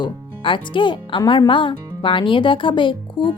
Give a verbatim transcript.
আজকে আমার মা বানিয়ে দেখাবে খুব